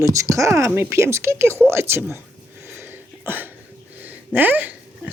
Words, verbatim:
Ми п'ємо скільки хочемо. Не?